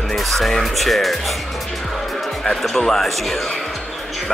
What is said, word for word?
in these same chairs at the Bellagio.